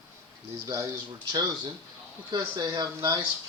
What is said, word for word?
These values were chosen because they have nice